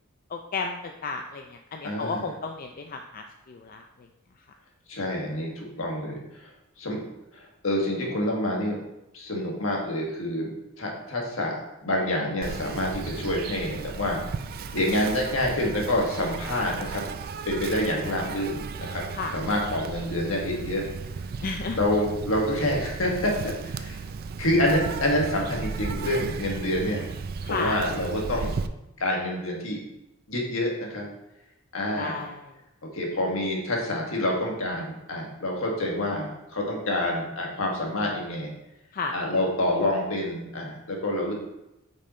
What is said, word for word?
โปรแกรมต่าง ๆ อะไรอย่างเงี้ย อันเนี้อยเขาก็คงา ต้องเน้นไปทาง hard skill แล้ว อะไรอย่างเงี้ยค่ะ ใช่ อันนี้ถูกต้องเลย สำ เอ่อ สิ่งที่คุณเล่ามาเนี่ยสนุกมากเลย คือทัก ทักษะบางอย่างเนี่ยสามารถที่จะช่วยให้แบบว่าเปลี่ยนงานได้ง่ายขึ้น แล้วก็สัมภาษณ์นะครับเป็นไปได้อย่างราบรื่นนะครับ ค่สะ ามารถขอเงินเดือนได้อีกเยอะ เรา เราก็แค่ คืออันนั้น อันนั้นสำคัญจริง ๆ เรื่องเงินเดือนเนี่ย เพคราะ่ว่าะ เราก็ต้องการเงินเดือนที่เยอะ ๆ นะครับ อา ใช่ โอเค พอมีทักษะที่เราต้องการ อา เราเข้าใจว่าเขาต้องการ อ่า ความสามารถยังไง ค่อ่า ะ เราต่อรองเป็น อ่า แล้วก็เราก็